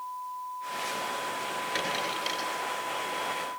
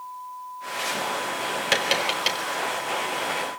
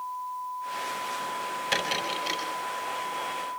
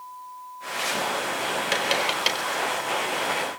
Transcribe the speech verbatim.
(no speech)